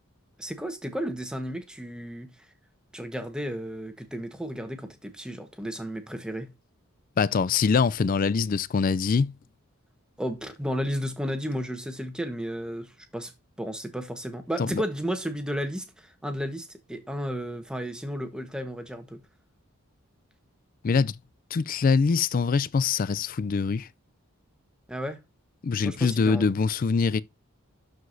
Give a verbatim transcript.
C'est quoi, c'était quoi le dessin animé que tu, tu regardais, euh, que t'aimais trop regarder quand t'étais petit, genre ton dessin animé préféré? Bah, attends, si là on fait dans la liste de ce qu'on a dit, Oh, pff, dans la liste de ce qu'on a dit, moi je le sais c'est lequel, mais euh, je passe, bon, c'est pas forcément. Bah, tu attends, sais bah, quoi, dis-moi celui de la liste, un de la liste et un, euh, enfin, et sinon le all-time, on va dire un peu. mais là de toute la liste, en vrai, je pense que ça reste foot de rue. Ah ouais? Où j'ai Moi le je pense plus qu'il est de, de en. bons souvenirs.